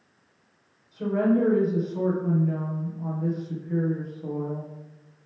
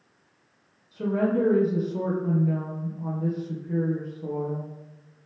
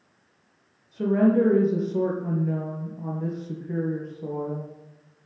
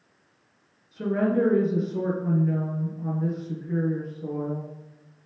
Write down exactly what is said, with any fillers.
Surrender is a sort unknown on this superior soil.